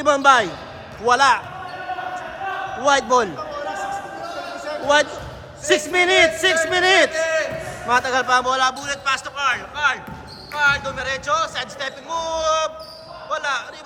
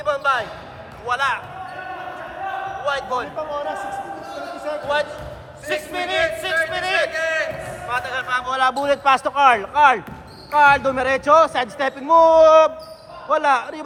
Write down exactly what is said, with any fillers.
Bombay. Wala. White ball. White. Six minutes. Six minutes. Matagal pa ang bola. Bunot pass to Carl. Carl. Carl, dumiretso. Side stepping move. Wala.